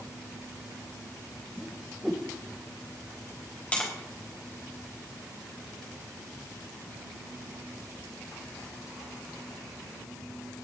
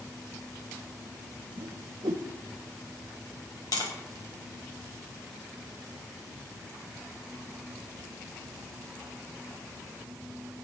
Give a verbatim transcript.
(no speech)